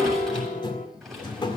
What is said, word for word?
(no speech)